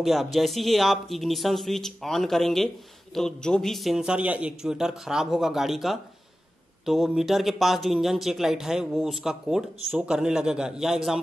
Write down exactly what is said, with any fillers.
गया। आप जैसे ही आप इग्निशन स्विच ऑन करेंगे तो जो भी सेंसर या एक्चुएटर खराब होगा गाड़ी का, तो मीटर के पास जो इंजन चेक लाइट है वो उसका कोड शो करने लगेगा। या एग्जाम्पल